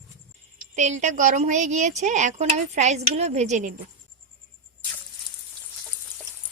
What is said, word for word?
তেলটা গরম হয়ে গিয়েছে, এখন আমি ফ্রাইসগুলো ভেজে নেব।